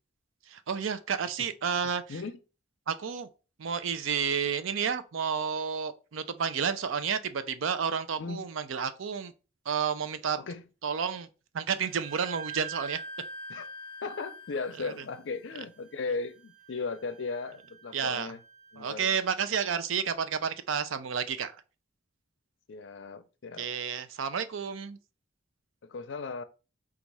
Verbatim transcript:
Oh iya Kak Arsy, eee, Mhm. aku mau izin ini ya, mau menutup panggilan soalnya tiba-tiba orang tuaku Mmm. manggil aku, eee, mau minta Oke. tolong angkatin jemuran mau hujan soalnya. Siap siap, oke oke. See you, hati-hati ya untuk Ya, laporannya. oke Bye. makasih ya Kak Arsy, kapan-kapan kita sambung lagi Kak. Siap siap. Oke, assalamualaikum. Waalaikumsalam.